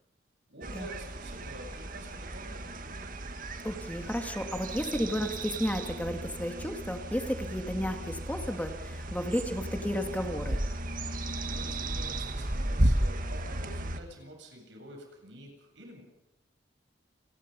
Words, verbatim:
Окей, хорошо. А вот если ребенок стесняется говорить о своих чувствах, есть ли какие-то мягкие способы вовлечь его в такие разговоры?